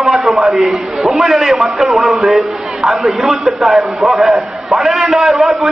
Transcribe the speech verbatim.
மாதிரி உண்மை நிலைய மக்கள் உணர்ந்து அந்த இருபத்தி எட்டாயிரம் போக பன்னிரெண்டாயிரம் ரூபாய்க்கு